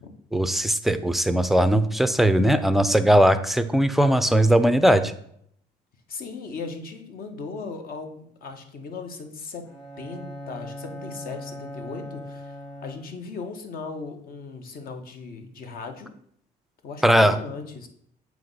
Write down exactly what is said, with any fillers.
O, siste- o sistema solar não já saiu, né? A nossa galáxia com informações da humanidade. Sim, e a gente mandou, ao, acho que em mil novecentos e setenta, acho que setenta e sete, setenta e oito, a gente enviou um sinal, um sinal de, de rádio, eu acho que foi até Para antes.